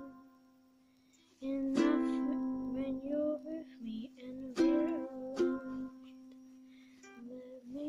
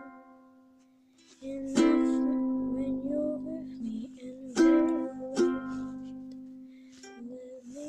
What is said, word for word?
enough when you're with me and we're alone. Let me